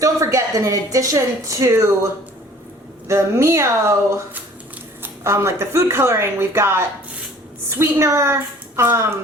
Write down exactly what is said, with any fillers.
Don't forget that in addition to the Mio, um, like the food coloring, we've got sweetener, um,